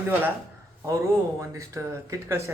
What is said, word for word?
ಬಂದಿವಲ್ಲ ಅವರು ಒಂದಿಷ್ಟು ಕಿಟ್ ಕಳಿಸ್ಯಾರ.